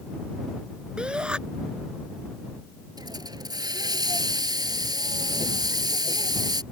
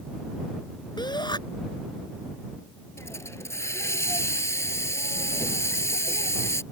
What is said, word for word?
(no speech)